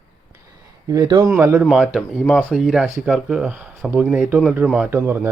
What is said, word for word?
ഏറ്റവും നല്ലൊരു മാറ്റം ഈ മാസം ഈ രാശിക്കാർക്ക് സംഭവിക്കുന്ന ഏറ്റവും നല്ലൊരു മാറ്റം എന്ന് പറഞ്ഞാൽ